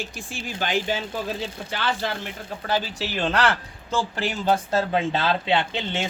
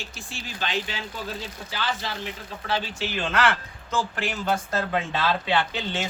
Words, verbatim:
किसी भी भाई बहन को अगर ये पचास हजार मीटर कपड़ा भी चाहिए हो ना तो प्रेम वस्त्र भंडार पे आके ले